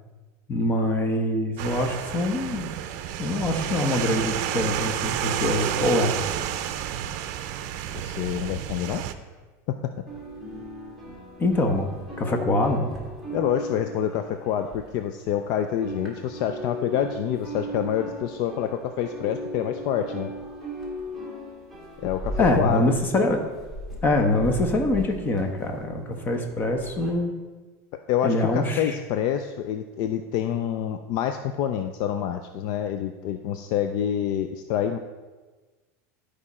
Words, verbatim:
Mas eu acho que são... Eu não acho que não é uma grande diferença entre os dois. Ou é? Você não vai responder, não? Então, café coado? É lógico que você vai responder o café coado, porque você é um cara inteligente, você acha que é uma pegadinha, você acha que a maioria das pessoas vai falar que é o café expresso porque é mais forte, né? É o café é, coado. Não necessariamente, é, não necessariamente aqui, né, cara? O café expresso... Eu acho que é o café um... expresso, ele, ele tem mais componentes aromáticos, né? Ele, ele consegue extrair